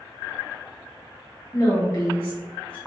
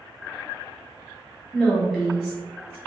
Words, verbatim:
No, please.